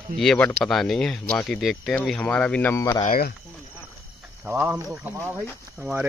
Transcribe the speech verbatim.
ये बट पता नहीं है, बाकी देखते हैं अभी। हमारा भी नंबर आएगा। खवाओ हमको, खवाओ भाई हमारे